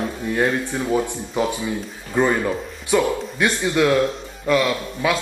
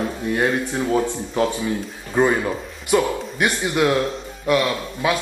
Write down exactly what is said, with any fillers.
inheriting what he taught me growing up. So this is the uh, master